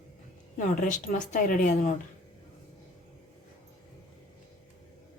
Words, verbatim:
ನೋಡಿರಿ ಎಷ್ಟು ಮಸ್ತಾಗಿ ರೆಡಿ ಅದು ನೋಡಿರಿ.